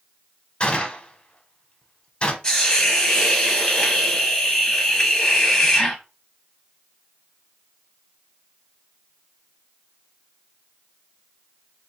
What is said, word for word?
(no speech)